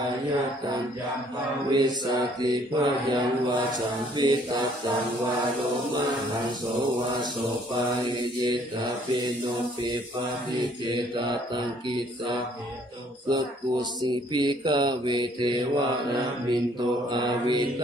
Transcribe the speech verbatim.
ายะตัญญัมภวิสติพยัญวาจันติกัตตังวาโรมหังโสวาโสปาหิจิตาปิโนปิปาหิเจตาตังกิตาสักกุสิปิกาเวเทวะระมินโตอาวิ